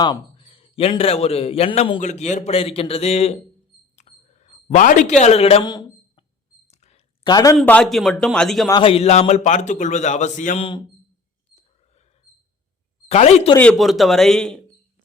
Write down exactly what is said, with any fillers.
என்ற ஒரு எண்ணம் உங்களுக்கு ஏற்பட இருக்கின்றது. வாடிக்கையாளர்களிடம் கடன் பாக்கி மட்டும் அதிகமாக இல்லாமல் பார்த்து கொள்வது அவசியம். கலைத்துறையை பொறுத்தவரை